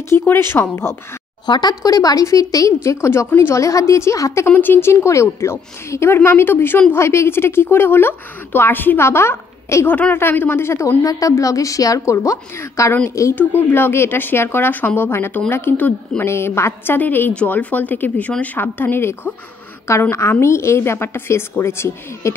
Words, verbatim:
কি করে সম্ভব? হঠাৎ করে বাড়ি ফিরতেই যে যখনই জলে হাত দিয়েছি হাতটা কেমন চিনচিন করে উঠলো। এবার আমি তো ভীষণ ভয় পেয়ে গেছি, এটা কী করে হলো। তো আরশির বাবা, এই ঘটনাটা আমি তোমাদের সাথে অন্য একটা ব্লগে শেয়ার করব, কারণ এইটুকু ব্লগে এটা শেয়ার করা সম্ভব হয় না। তোমরা কিন্তু মানে বাচ্চাদের এই জল ফল থেকে ভীষণ সাবধানে রেখো, কারণ আমি এই ব্যাপারটা ফেস করেছি। এটা